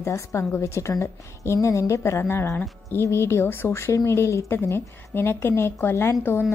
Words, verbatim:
ദാസ് പങ്കുവച്ചിട്ടുണ്ട്. ഇന്ന് നിന്റെ പിറന്നാളാണ്. ഈ വീഡിയോ സോഷ്യൽ മീഡിയയിൽ ഇട്ടതിന് നിനക്കെന്നെ കൊല്ലാൻ തോന്നുന്നു